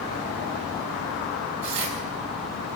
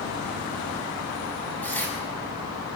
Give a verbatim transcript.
(no speech)